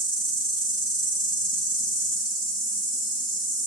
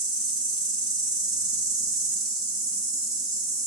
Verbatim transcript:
(no speech)